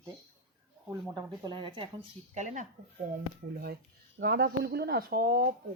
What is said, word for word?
ফুল মোটামুটি তোলা হয়ে গেছে। এখন শীতকালে না খুব কম ফুল হয়, গাঁদা ফুলগুলো না সব